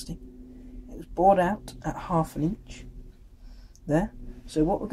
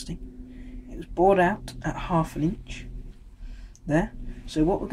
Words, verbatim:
It was bored out at half an inch there. So what we're